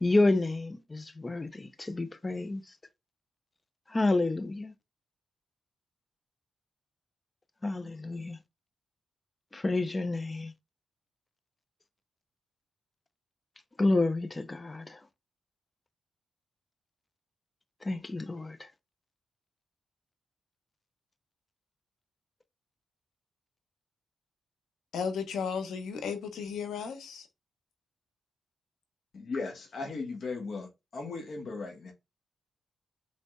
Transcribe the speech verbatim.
Your name is worthy to be praised. Hallelujah. Hallelujah. Praise your name. Glory to God. Thank you, Lord. Elder Charles, are you able to hear us? Yes, I hear you very well. I'm with Ember right now.